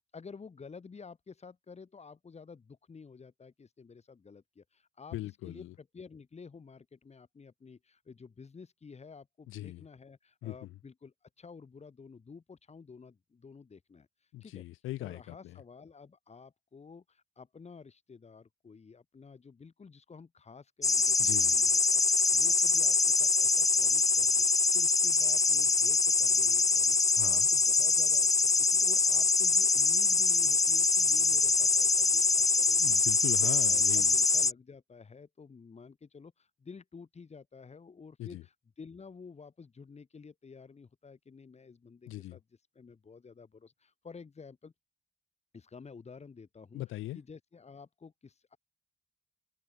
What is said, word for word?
अगर वो गलत भी आपके साथ करे तो आपको ज़्यादा दुःख नहीं हो जाता है कि इसने मेरे साथ गलत किया। आप इसके लिए बिल्कुल। प्रिपेयर निकले हो मार्केट में आपने अपनी जो बिज़नेस की है आपको जी। देखना है, अ, हुँ, हुँ। बिल्कुल अच्छा और बुरा दोनों, धूप और छाँव दोनों दोनों देखना है। ठीक है? जी, सही कहा एक रहा आपने। सवाल अब आपको अपना रिश्तेदार कोई अपना जो बिल्कुल जिसको हम ख़ास कह लीजिए जी। ख़ास में होता है, वो कभी आपके साथ ऐसा प्रॉमिस कर दे, फिर उसके बाद वो ब्रेक कर दे वो प्रॉमिस, और आपको हाँ। बहुत ज़्यादा एक्सपेक्टेशन और आपको ये उम्मीद भी नहीं होती है कि ये मेरे साथ ऐसा धोखा करेगा। बिल्कुल, जब हाँ, ऐसा यही। धोखा लग जाता है तो मान के चलो दिल टूट ही जाता है, और जी, फिर जी। दिल ना वो वापस जुड़ने के लिए तैयार नहीं होता है कि नहीं मैं इस बंदे जी, के जी। साथ जिस पे मैं बहुत ज़्यादा भरोसा, फॉर एग्ज़ाम्पल इसका मैं उदाहरण देता हूँ बताइए? कि जैसे आपको किस